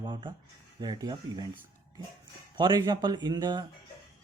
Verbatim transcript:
about a variety of events. Okay. For example, in the